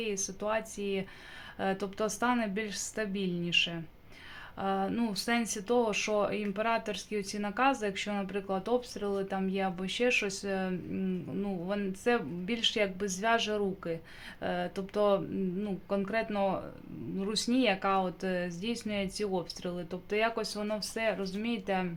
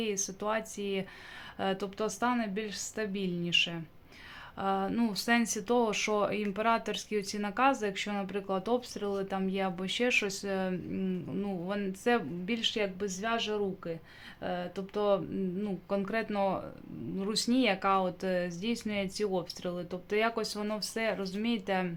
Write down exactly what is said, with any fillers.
ситуації, тобто стане більш стабільніше. Ну, в сенсі того, що імператорські ці накази, якщо, наприклад, обстріли там є або ще щось, ну, це більш якби зв'яже руки. Тобто, ну, конкретно Русні, яка от здійснює ці обстріли. Тобто, якось воно все, розумієте,